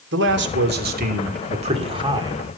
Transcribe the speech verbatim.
The last was esteemed a pretty high.